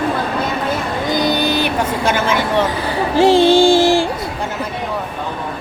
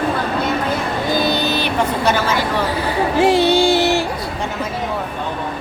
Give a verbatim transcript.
Maya-maya. Ih, pasukan naman ni Nur. Ih, pasukan naman ni Nur.